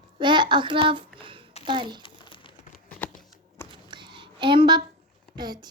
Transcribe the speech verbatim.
Ve Akraf Bari. Mbappe. Evet.